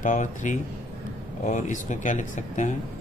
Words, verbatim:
power three, और इसको क्या लिख सकते हैं